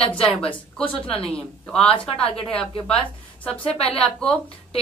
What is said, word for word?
तक जाए, बस कोई सोचना नहीं है। तो आज का टारगेट है आपके पास, सबसे पहले आपको